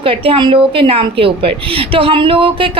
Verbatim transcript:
करते हैं हम लोगों के नाम के ऊपर। तो हम लोगों के